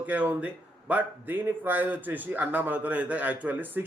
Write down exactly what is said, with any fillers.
Okay ఉంది. But దీని price వచ్చేసి అన్న మనతో అయితే యాక్చువల్లీ సిక్స్